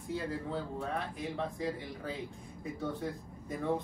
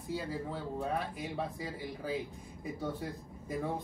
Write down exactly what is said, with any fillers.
de nuevo, ¿verdad? Él va a ser el rey. Entonces, de nuevo